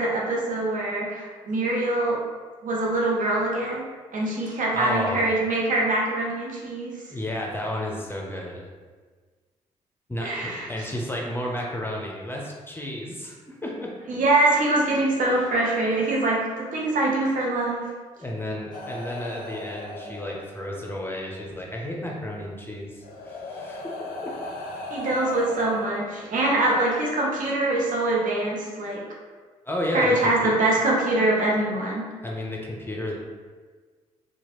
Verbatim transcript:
The episode where Muriel was a little girl again, and she kept having Oh. Courage make her macaroni and cheese. Yeah, that one is so good. No and she's like, "More macaroni, less cheese." Yes, he was getting so frustrated. He's like, "The things I do for love." And then and then at the end, she, like, throws it away, she's like, "I hate macaroni and cheese." He deals with so much, and, uh, like, his computer is so advanced, like, Oh, yeah, the Courage has the computer best computer of anyone. I mean, the computer